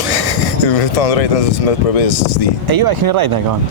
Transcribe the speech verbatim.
We gaan rijden als met proberen die. Hey, yo, ik ging rijden gewoon.